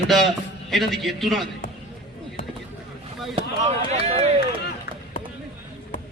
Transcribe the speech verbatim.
ਇਹਨਾਂ ਦੀ ਜੇਤੂ ਨਾਲ